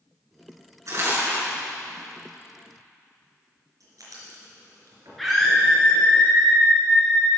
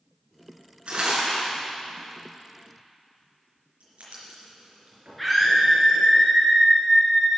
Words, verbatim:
(no speech)